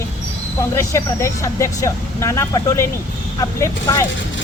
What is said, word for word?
काँग्रेसचे प्रदेशाध्यक्ष नाना पटोलेंनी आपले पाय